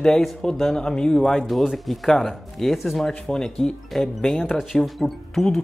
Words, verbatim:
dez rodando a M I U I doze. E cara, esse smartphone aqui é bem atrativo por tudo